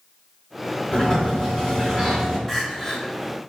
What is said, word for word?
(no speech)